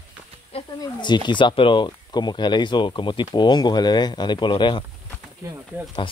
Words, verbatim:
Este mismo. Sí, quizás, pero como que se le hizo como tipo hongo, se le ve ahí por la oreja. ¿A quién? ¿A quién?